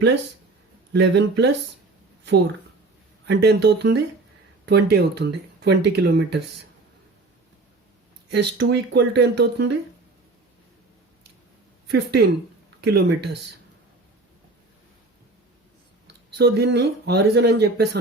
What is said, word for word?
Plus eleven plus four అంటే ఎంత అవుతుంది? ట్వంటీ అవుతుంది. Twenty kilometres. Yes two equal to ఎంత అవుతుంది? Fifteen kilometres. సో దీన్ని ఆరిజిన్ అని చెప్పేసి